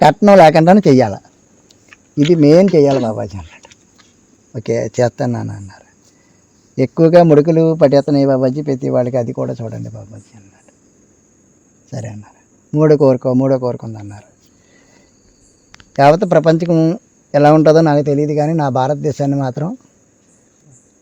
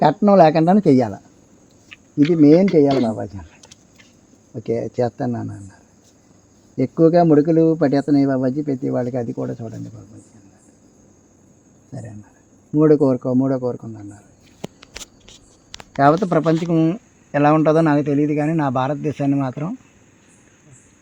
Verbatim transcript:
కట్నం లేకుండానే చెయ్యాలి, ఇది మెయిన్ చేయాలి బాబాజీ అన్నాడు. ఓకే చేస్తాను నాన్న అన్నారు. ఎక్కువగా ముడుకులు పట్టేస్తున్నాయి బాబాజీ, ప్రతి వాళ్ళకి అది కూడా చూడండి బాబాజీ అన్నాడు. సరే అన్నారు. మూడో కోరుకో మూడో కోరుకుంది అన్నారు. యావత్ ప్రపంచం ఎలా ఉంటుందో నాకు తెలియదు, కానీ నా భారతదేశాన్ని మాత్రం